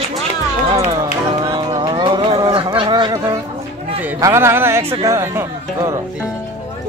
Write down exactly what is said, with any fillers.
Hangan hangan eksak.